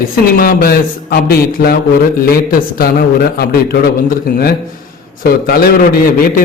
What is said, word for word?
Cinema bus அப்டேட்டில் ஒரு லேட்டஸ்டான ஒரு அப்டேட்டோட வந்திருக்குங்க. ஸோ தலைவருடைய வேட்டை